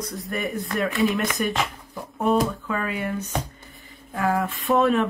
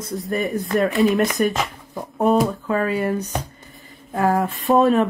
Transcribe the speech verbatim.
Is there, is there any message for all Aquarians? Uh, fauna